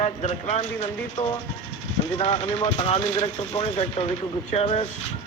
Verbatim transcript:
Direk Randy nandito. Nandito na kami mo. Ang aming director po ngayon, Director Rico Gutierrez.